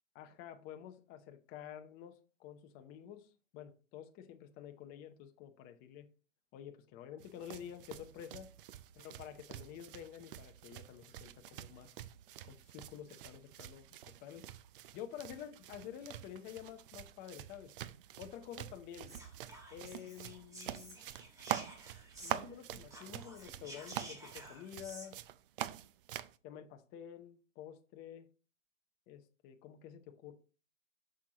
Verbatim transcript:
Ajá, podemos acercarnos con sus amigos, bueno, todos que siempre están ahí con ella, entonces como para decirle, oye, pues que obviamente que no le digan qué sorpresa, pero para que también ellos vengan y para que ella también se sienta como más con su círculo cercano, cercano, total. Yo para hacer la, hacer la experiencia ya más, más padre, ¿sabes? Otra cosa también, eh, más o menos imagino en el restaurante lo que es comida, se llama el pastel, postre, este, ¿cómo que se te ocurre?